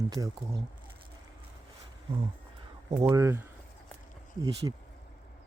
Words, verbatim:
되고 어, 오월 이십칠